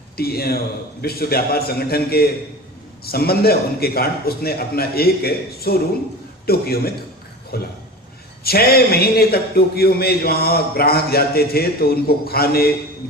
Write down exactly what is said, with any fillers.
विश्व व्यापार संगठन के संबंध है, उनके कारण उसने अपना एक शोरूम टोक्यो में खोला। छह महीने तक टोक्यो में वहां ग्राहक जाते थे तो उनको खाने